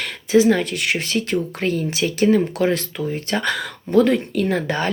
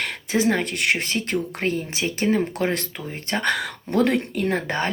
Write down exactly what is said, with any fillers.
Це значить, що всі ті українці, які ним користуються, будуть і надалі